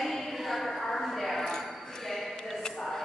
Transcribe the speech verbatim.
And you can drop your arm down to get this side.